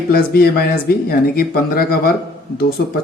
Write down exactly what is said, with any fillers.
plus B ए minus B यानी कि पंद्रह का वर्ग दो सौ